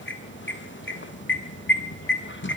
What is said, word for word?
(no speech)